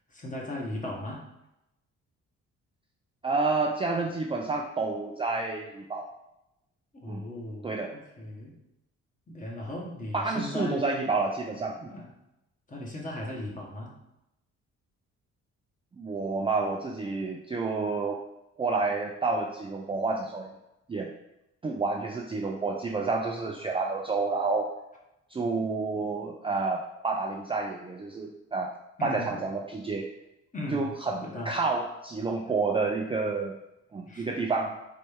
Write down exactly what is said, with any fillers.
现在在怡保吗？呃，家人基本上都在怡保。嗯，对哦的，，OK，然后你半数都现在在怡保了，基本上。嗯，啊，那你现在还在怡保吗？我嘛，我自己就过来到了吉隆坡，或者说也不完全是吉隆坡，基本上就是雪兰莪州，然后住呃八达岭寨，也也就是啊、呃、大家常讲的 P J，就嗯，知很道。靠吉隆坡的一个嗯一个地方。